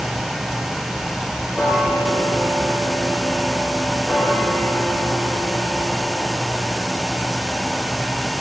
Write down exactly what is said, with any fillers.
(no speech)